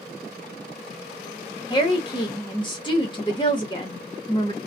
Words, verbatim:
Harry King and Stu to the gills again, murmured